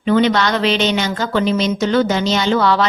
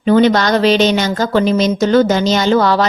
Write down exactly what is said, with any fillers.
నూనె బాగా వేడైనాక కొన్ని మెంతులు, ధనియాలు, ఆవాలు